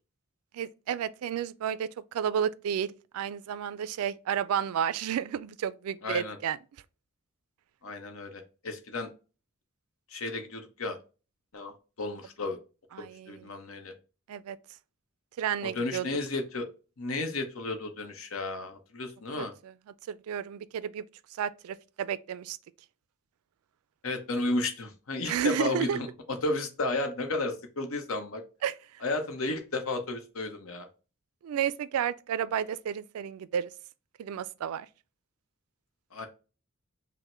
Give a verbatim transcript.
He evet, henüz böyle çok kalabalık değil. Aynı zamanda şey, araban var. Bu çok büyük bir Aynen. etken. Aynen öyle. Eskiden şeyle gidiyorduk ya. Ne o? Dolmuşla, otobüsle Ay, bilmem neyle. evet. Trenle O dönüş ne gidiyorduk. eziyeti, ne eziyet oluyordu o dönüş ya. Hatırlıyorsun Çok değil mi? kötü. Hatırlıyorum. Bir kere bir buçuk saat trafikte beklemiştik. Evet, ben uyumuştum. İlk defa uyudum. Otobüste hayat ne kadar sıkıldıysam bak. Hayatımda ilk defa otobüste uyudum ya. Neyse ki artık arabayla serin serin gideriz. Kliması da var. Ay,